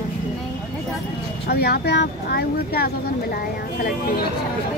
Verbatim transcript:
अब यहाँ पे आप आए हुए क्या आश्वासन मिला है यहाँ कलेक्ट्रेट?